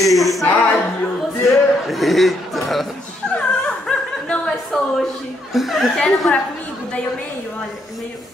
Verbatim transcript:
Ai, meu Deus. Eita. Não é só hoje. Quer namorar comigo? Daí eu meio, olha, meio...